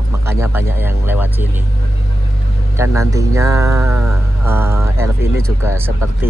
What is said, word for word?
makanya banyak yang lewat sini. Dan nantinya uh, Elf ini juga seperti